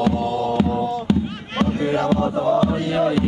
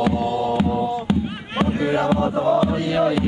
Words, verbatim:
僕らも共におい